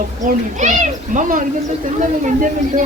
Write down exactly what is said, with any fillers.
Mama, ini tuh tentang enjoyment.